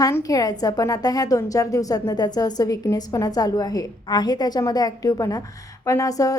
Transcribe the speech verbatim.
छान खेळायचा, पण आता ह्या दोन चार दिवसातनं त्याचं असं विकनेसपणा चालू आहे आहे त्याच्यामध्ये ॲक्टिव्हपणा, पण असं